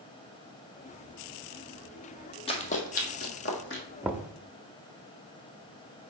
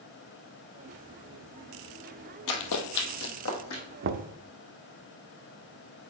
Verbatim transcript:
(no speech)